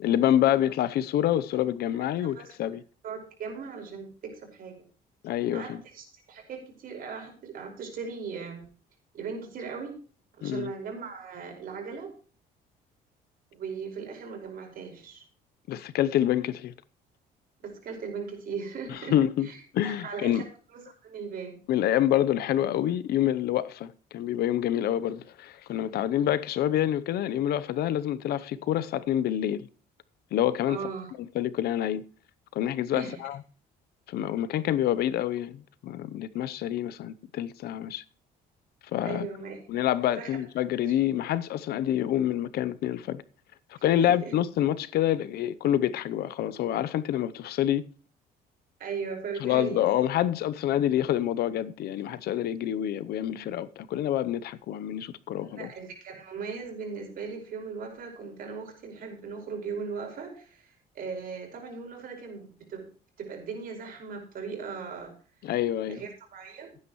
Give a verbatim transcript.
اللبان بقى بيطلع فيه صورة، والصورة بتجمعي وتكسبي. تقعد تجمع علشان تكسب حاجة. ايوه فهمت. قعدت اشتري حاجات كتير، قعدت قعدت اشتري آه، لبان كتير قوي عشان مم. اجمع آه، العجلة، وفي الاخر ما جمعتهاش. بس كلت البان كتير. بس كلت البان كتير. على الاخر كان فلوس من البان. من الايام برضو الحلوه قوي يوم الوقفه، كان بيبقى يوم جميل قوي برضو. كنا متعودين بقى كشباب يعني وكده، يوم الوقفه ده لازم تلعب فيه كوره الساعه اتنين بالليل، اللي هو كمان ساعه اه نصلي كلنا العيد. كنا نحجز بقى ساعه في م- والمكان كان بيبقى بعيد قوي يعني، بنتمشى ليه مثلا تلت ساعه مشي. ف ايوه ما ونلعب بقى اتنين ساعة. الفجر دي، محدش اصلا قادر يقوم من مكانه اتنين الفجر. فكان اللعب في نص الماتش كده كله بيضحك بقى خلاص، هو عارف انت لما بتفصلي ايوه فاهم، دي خلاص بقى، هو حقيقة. محدش اصلا قادر ياخد الموضوع جد يعني، محدش قادر يجري وي- ويعمل فرقه وبتاع، كلنا بقى بنضحك وعمالين نشوط الكوره وخلاص. لا، اللي كان مميز بالنسبة لي في يوم الوقفة، كنت أنا وأختي نحب نخرج يوم الوقفة. آه، طبعا يوم الوقفة ده كان بت- بتبقى الدنيا زحمة بطريقة ايوه ايوه. غير طبيعية.